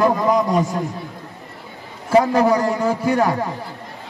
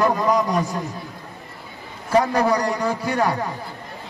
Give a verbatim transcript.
Mama, son of our